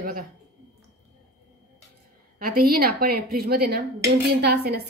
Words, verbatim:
बघा आता ही ना आपण फ्रीज मध्ये ना दोन तीन तास आहे ना